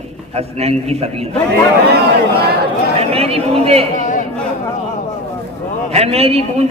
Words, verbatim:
हसनैन की सबील है मेरी बूंदे है मेरी बूंदे